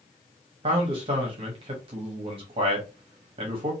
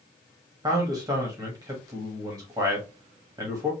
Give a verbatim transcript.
Pound astonishment kept the little ones quiet, and before